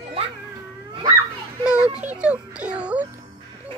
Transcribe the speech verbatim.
Look, she's so cute.